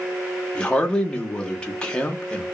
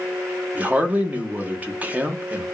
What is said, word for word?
He hardly knew whether to camp and